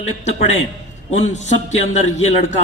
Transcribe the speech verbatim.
लिप्त पड़े, उन सब के अंदर ये लड़का